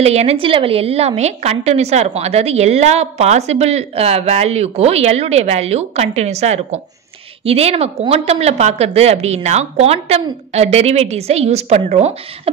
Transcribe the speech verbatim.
இதில் energy level எல்லாமே கண்டினியூஸாக இருக்கும். அதாவது எல்லா பாசிபிள் வேல்யூக்கும் எல்லுடைய வேல்யூ கண்டினியூஸாக இருக்கும். இதே நம்ம குவாண்டமில் பார்க்குறது அப்படின்னா குவாண்டம் டெரிவேட்டிவ்ஸை யூஸ் பண்ணுறோம்.